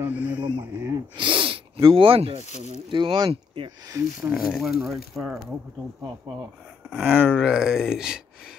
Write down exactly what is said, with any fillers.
in the middle of my hand. Do one. Do one. Yeah. You can go in right far. I hope it don't pop off. All right.